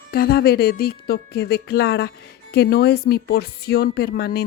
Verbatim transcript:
cada veredicto que declara que no es mi porción permanente.